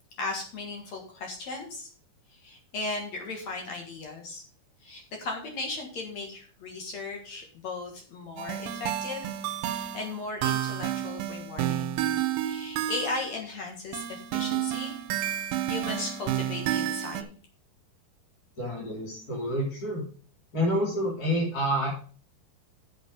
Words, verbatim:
ask meaningful questions, and refine ideas. The combination can make research both more effective and more intellectual rewarding. A I enhances efficiency, humans cultivate insight. That is totally true. And also A I